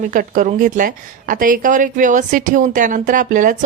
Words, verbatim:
मी cut करून घेतलाय. आता एकावर एक व्यवस्थित ठेवून त्यानंतर आपल्याला